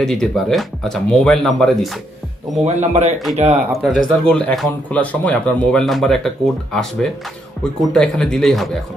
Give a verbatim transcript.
দিতে পারে। আচ্ছা, মোবাইল নাম্বারে দিছে, তো মোবাইল নাম্বারে এটা আপনার রেজার গোল্ড অ্যাকাউন্ট খোলার সময় আপনার মোবাইল নাম্বারে একটা কোড আসবে, ওই কোডটা এখানে দিলেই হবে। এখন